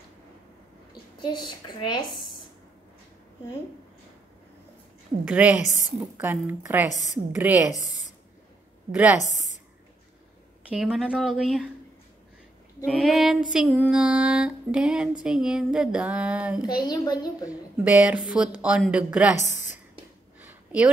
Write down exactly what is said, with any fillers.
It is grass. Hmm? Grass, bukan grass. Grass. Grass. Kayak gimana dong lagunya? Dancing, uh, dancing in the dark. Kayaknya banyak banget. Barefoot on the grass.